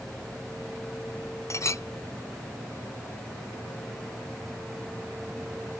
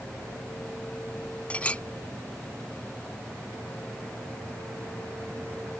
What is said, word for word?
(no speech)